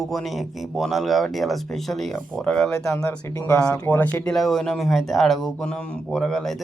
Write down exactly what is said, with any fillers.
కొని బోనాలు కాబట్టి అలా స్పెషల్ ఇక పోరగాళ్ళు అయితే అందరు సిట్టింగ్ పూల షెడ్డి లాగా పోయినాం. మేమైతే ఆడ కూకున్నాం. పోరగాళ్ళు అయితే